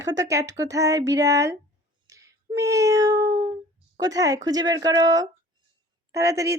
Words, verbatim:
দেখো তো ক্যাট কোথায়, বিড়াল মিয়াও কোথায়, খুঁজে বের করো তাড়াতাড়ি